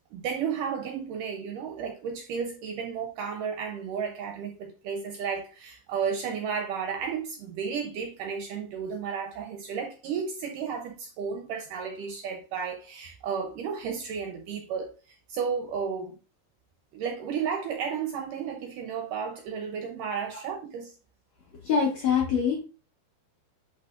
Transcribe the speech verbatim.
Then you have again Pune, you know, like which feels even more calmer and more academic with places like uh, Shaniwar Wada, and it's very deep connection to the Maratha history. Like each city has its own personality shaped by, uh, you know, history and the people. So, uh, like, would you like to add on something, like if you know about a little bit of Maharashtra? Because Yeah, exactly.